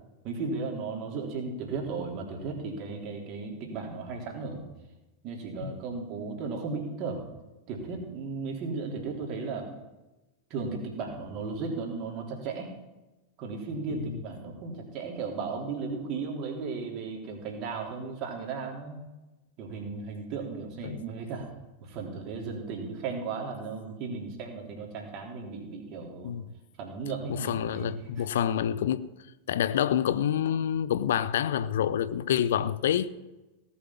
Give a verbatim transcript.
Mấy phim đấy là nó nó dựa trên tiểu thuyết rồi, và tiểu thuyết thì cái cái cái kịch bản nó hay sẵn rồi, nên chỉ cần công bố, tức là nó không bị tức tiểu thuyết. Mấy phim dựa tiểu thuyết tôi thấy là thường cái kịch bản nó, nó logic, nó nó nó chặt chẽ. Còn cái phim kia kịch bản nó không chặt chẽ, kiểu bảo ông đi lấy vũ khí, ông lấy về về kiểu cành đào xong dọa người ta, kiểu hình hình tượng kiểu xem với cả một phần từ đấy dân tình khen quá là khi mình xem là thấy nó chán chán, mình bị bị kiểu phản ứng ngược. Một phần là, là một phần mình cũng tại đợt đó cũng cũng cũng bàn tán rầm rộ rồi, cũng kỳ vọng một tí